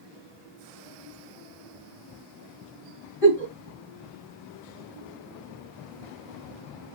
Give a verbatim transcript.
(no speech)